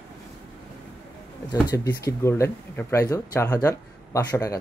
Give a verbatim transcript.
এটা হচ্ছে biscuit golden, এটার প্রাইসও চার হাজার পাঁচশো টাকা।